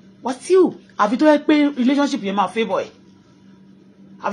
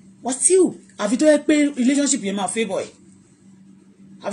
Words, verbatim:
Wàsíù àfi tó yẹ pé relationship yẹn máa favour ẹ̀.